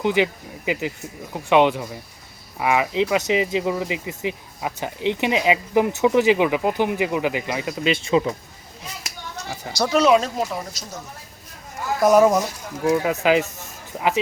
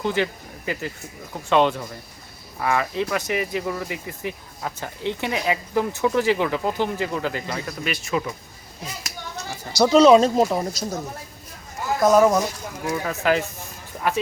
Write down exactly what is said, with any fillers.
খুঁজে পেতে খুব সহজ হবে। আর এই পাশে যে গরুটা দেখতেছি, আচ্ছা এইখানে একদম ছোট যে গরুটা, প্রথম যে গরুটা দেখলাম, এটা তো বেশ ছোট। আচ্ছা ছোট হলে অনেক মোটা, অনেক সুন্দর, কালারও ভালো, গরুটার সাইজ। আচ্ছা